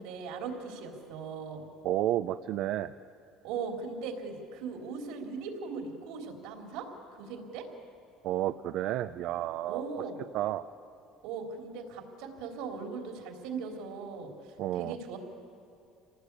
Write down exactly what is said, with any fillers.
네, 알오티시였어. 오, 멋지네. 어, 근데 그, 그 옷을, 유니폼을 입고 오셨다, 항상? 교생 때? 어, 그래? 야, 멋있겠다. 어, 어, 근데 각 잡혀서 얼굴도 잘생겨서 되게 어, 좋았,